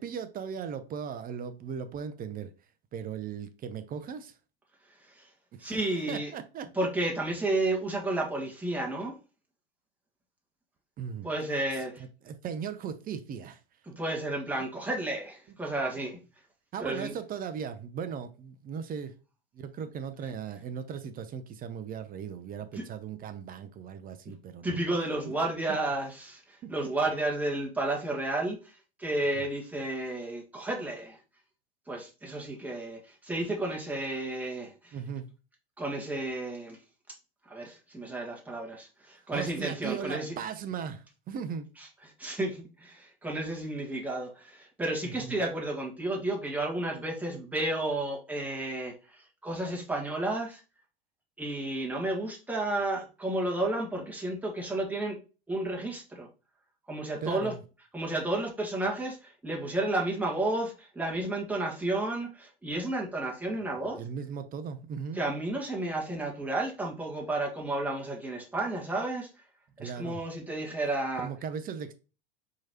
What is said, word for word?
pillo todavía lo puedo, lo, lo puedo entender, pero el que me cojas, Sí, porque también se usa con la policía, ¿no? mm, Puede ser, señor Justicia. puede ser en plan, cogedle, cosas así. Ah, Pero bueno, sí, eso todavía, bueno, no sé, yo creo que en otra, en otra situación quizá me hubiera reído, hubiera tí- pensado un gangbang o algo así, pero no. típico de los guardias, los guardias del Palacio Real que dice, cogedle. Pues eso sí que se dice con ese, Ujú. con ese, a ver si me salen las palabras, con esa Hostia, intención, tío, con la ese, pasma. sí, con ese significado. Pero sí que estoy de acuerdo contigo, tío, que yo algunas veces veo eh, cosas españolas y no me gusta cómo lo doblan porque siento que solo tienen un registro. Como si a todos los, Claro. como si a todos los personajes le pusieran la misma voz, la misma entonación, y es una entonación y una voz El mismo todo. que Ujú. a mí no se me hace natural tampoco para cómo hablamos aquí en España, ¿sabes? Es Claro. como si te dijera, Como que a veces le